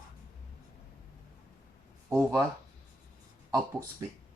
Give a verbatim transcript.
over output speed.